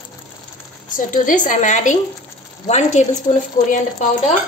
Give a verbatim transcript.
So to this I am adding one tablespoon of coriander powder,